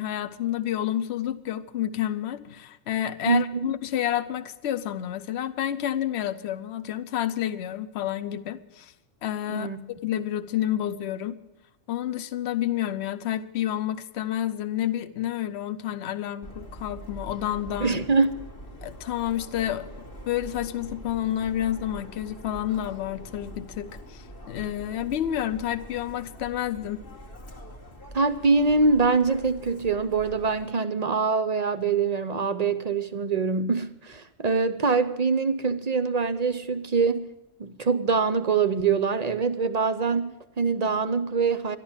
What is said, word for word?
Hayatımda bir olumsuzluk yok, mükemmel. Ee, eğer olumlu bir şey yaratmak istiyorsam da mesela ben kendim yaratıyorum. Onu atıyorum, tatile gidiyorum falan gibi. Ee, Hmm. Bu şekilde bir rutinimi bozuyorum. Onun dışında bilmiyorum ya, Type B olmak istemezdim. Ne bir ne öyle on tane alarm kur, kalkma, odandan. E, tamam işte, böyle saçma sapan, onlar biraz da makyajı falan da abartır bir tık. Ee, ya bilmiyorum, Type B olmak istemezdim. Type B'nin bence tek kötü yanı, bu arada ben kendime A veya B demiyorum, A B karışımı diyorum. Eee, Type B'nin kötü yanı bence şu ki çok dağınık olabiliyorlar. Evet, ve bazen hani dağınık ve